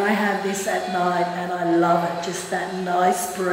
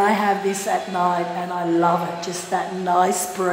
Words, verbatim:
I have this at night and I love it, just that nice breeze.